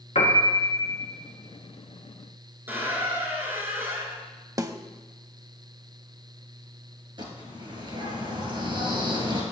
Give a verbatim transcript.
(no speech)